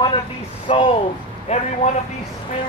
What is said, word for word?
one of these souls, every one of these spirits.